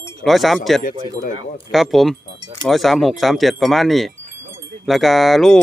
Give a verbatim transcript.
ร้อยสามเจ็ดครับผมร้อยสามหกสามเจ็ดประมาณนี้แล้วก็ลูก